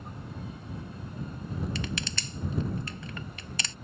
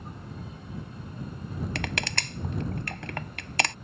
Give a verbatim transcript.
(no speech)